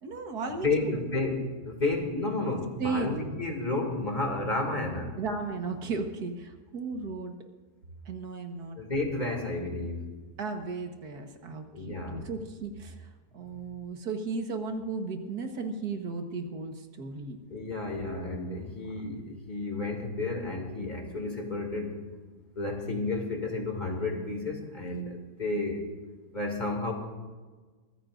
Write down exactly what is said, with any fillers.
No, Valmiki. Ved, Ved, Ved, no, no, no. Same. Valmiki wrote Maha, Ramayana. Ramen. Okay, okay. Who wrote? Uh, no, I'm not. Ved Vyas, I believe. Ah, Ved Vyas. Ah, okay, okay. Yeah. So he, oh, so he's the one who witnessed and he wrote the whole story. Yeah, yeah, and he he went there and he actually separated that single fetus into hundred pieces, and they were somehow